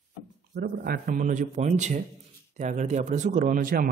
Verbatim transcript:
બરાબર. આઠ નંબરનો જે પોઈન્ટ છે તે આગળથી આપણે શું કરવાનું છે, આમાં